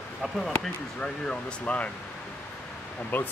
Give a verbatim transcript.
I put my pinkies right here on this line on both sides.